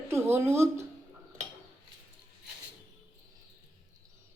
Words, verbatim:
একটু হলুদ,